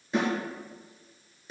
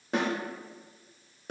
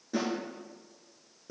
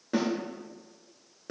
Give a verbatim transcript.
(no speech)